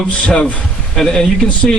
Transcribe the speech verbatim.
have, and, and you can see